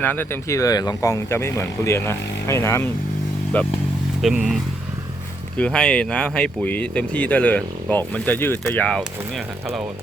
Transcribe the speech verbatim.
น้ำได้เต็มที่เลยลองกองจะไม่เหมือนทุเรียนนะให้น้ำแบบเต็มคือให้น้ำให้ปุ๋ยเต็มที่ได้เลยดอกมันจะยืดจะยาวตรงนี้ครับถ้าเรา